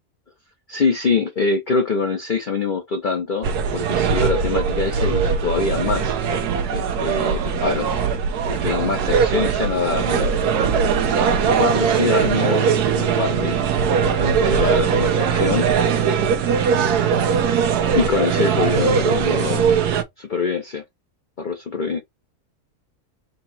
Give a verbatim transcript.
Sí, sí, eh, creo que con el seis a mí no me gustó tanto, porque siguió la temática esa y da todavía más. Este, a ver, tiene más acción, ya no da, no da tanta profundidad como el cuatro, pero da más acción. Y con el seis lo hicieron súper bien, sí, cerró súper bien.